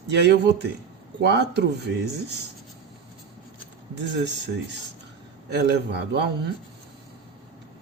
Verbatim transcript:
E aí eu vou ter quatro vezes dezesseis elevado a um